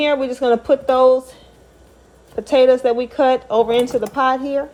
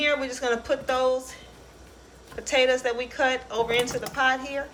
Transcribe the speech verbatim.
Here, we're just going to put those potatoes that we cut over into the pot here.